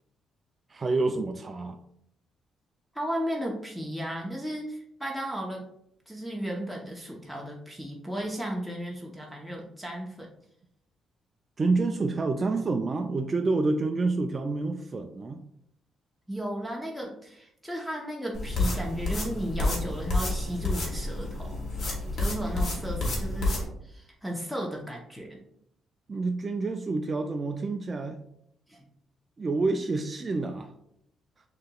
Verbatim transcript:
还有什么差？它外面的皮呀、就是麦当劳的，就是原本的薯条的皮，不会像卷卷薯条感觉有沾粉。卷卷薯条有沾粉吗？我觉得我的卷卷薯条没有粉啊。有啦，那个就是它那个皮，感觉就是你咬久了，它会吸住你的舌头，就是会有那种涩，就是很涩的感觉。你的卷卷薯条怎么听起来有威胁性啊？